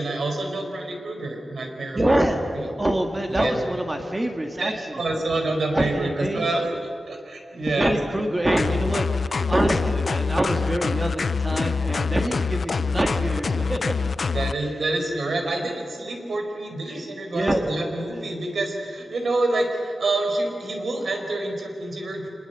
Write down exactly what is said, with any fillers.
And I also know Freddy Krueger, Nightmare on Elm Yeah. Street. Oh man, that was one of my favorites That's actually. also one of the Back in the favorites as day, well. Freddy Yes. Krueger. Hey, you know what? Honestly, man, I was very young at the time, and that used to give me some nightmares. That is that is correct. I didn't sleep for three days in regards to Yeah. that movie because you know, like um, he he will enter into into your